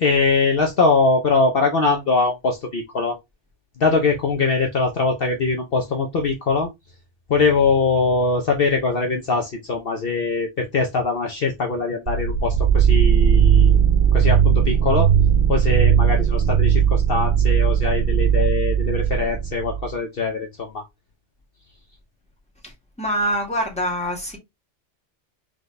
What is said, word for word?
E la sto però paragonando a un posto piccolo. Dato che comunque mi hai detto l'altra volta che vivi in un posto molto piccolo, volevo sapere cosa ne pensassi, insomma, se per te è stata una scelta quella di andare in un posto così, così appunto piccolo, o se magari sono state le circostanze, o se hai delle idee, delle preferenze, qualcosa del genere, insomma. Ma guarda, sì.